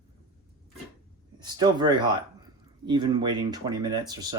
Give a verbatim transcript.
Still very hot, even waiting twenty minutes or so.